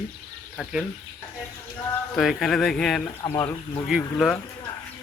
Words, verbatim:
থাকেন। তো এখানে দেখেন আমার মুরগিগুলো